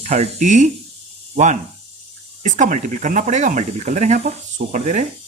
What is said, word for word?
Thirty one. इसका multiple करना पड़ेगा, मल्टीपल कर रहे हैं, यहां पर शो कर दे रहे हैं